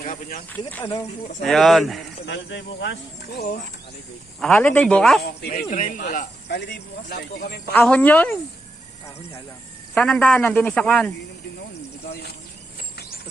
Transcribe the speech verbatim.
Ayun. Holiday bukas? Oo. Holiday bukas? Holiday bukas. Wala po kami pa. Ahon yun? Ahon nga lang. Saan ang daan? Nandun isa kwan?